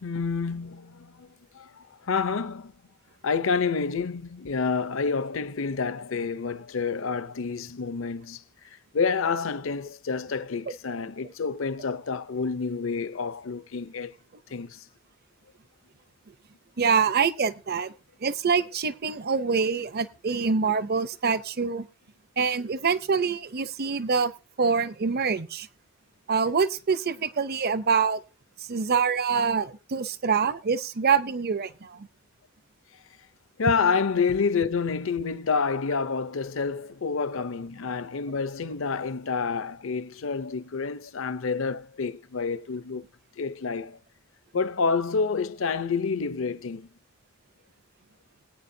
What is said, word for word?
Hmm. Haha. I can imagine. Yeah, I often feel that way. But there are these moments where a sentence just a clicks and it opens up the whole new way of looking at things. Yeah, I get that. It's like chipping away at a marble statue, and eventually you see the form emerge. Uh, what specifically about Zarathustra is grabbing you right now? Yeah, I'm really resonating with the idea about the self overcoming and embracing the entire eternal recurrence. I'm rather break way to look at life, but also strangely liberating.